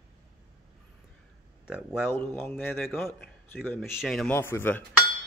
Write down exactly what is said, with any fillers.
that weld along there they got. So you've got to machine them off with a